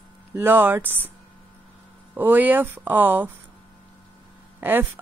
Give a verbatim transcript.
lots, O F of F